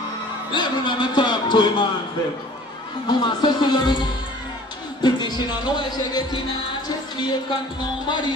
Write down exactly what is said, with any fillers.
Let me know talk to him and them. Mama says to you, pity she don't know where she get in her chest. She can't nobody.